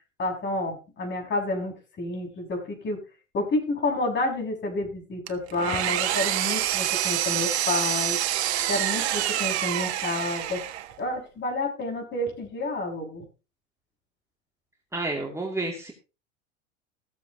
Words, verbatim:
Falar assim: "Ó, a minha casa é muito simples, eu fico eu fico incomodada de receber visitas lá, mas eu quero muito que você conheça meus pais, quero muito que você conheça a minha casa". Eu acho que vale a pena ter esse diálogo. Ah, é, eu vou ver se